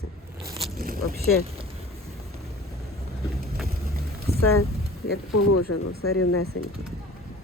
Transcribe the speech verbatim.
Взагалі, все як положено, все рівнесенько.